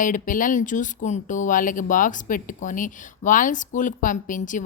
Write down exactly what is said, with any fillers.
ఏడు పిల్లల్ని చూసుకుంటూ వాళ్ళకి బాక్స్ పెట్టుకొని వాళ్ళని స్కూల్కి పంపించి